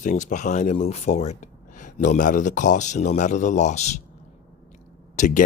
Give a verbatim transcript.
things behind and move forward, no matter the cost and no matter the loss, to gain